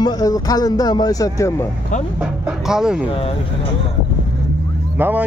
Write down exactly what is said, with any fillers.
Qalindan man eshitganman. Qani? Qalin. Namangan